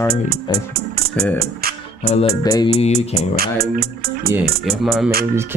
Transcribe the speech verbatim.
Hold up, baby, you can't ride me. Yeah, if my man just